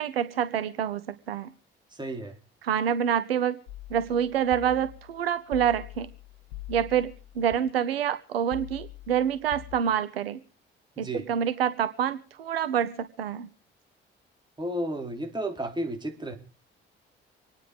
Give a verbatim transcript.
एक अच्छा तरीका हो सकता है। सही है। खाना बनाते वक्त रसोई का दरवाजा थोड़ा खुला रखें या फिर गर्म तवे या ओवन की गर्मी का इस्तेमाल करें। जी। इससे कमरे का तापमान थोड़ा बढ़ सकता है। ओह! ये तो काफ़ी विचित्र है।